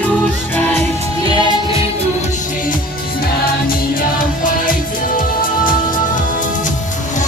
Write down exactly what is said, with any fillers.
Puszczaj, biedny duszy, z nami ją